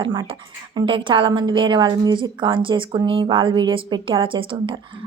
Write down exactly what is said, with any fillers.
అనమాట. అంటే చాలామంది వేరే వాళ్ళ మ్యూజిక్ ఆన్ చేసుకుని వాళ్ళ వీడియోస్ పెట్టి అలా చేస్తూ ఉంటారు.